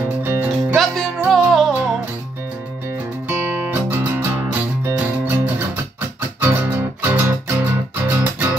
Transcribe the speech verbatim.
nothing wrong.